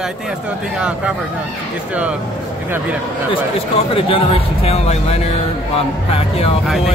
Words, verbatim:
I think I still think uh, Crawford, no, he's still he's gonna beat him. Uh, is, is Crawford a generation talent like Leonard, um, Pacquiao, Floyd?